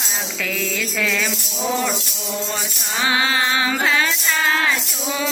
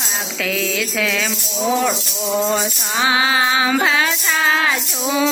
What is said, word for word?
ભક્તિ છે મોટો સાંભળતા છું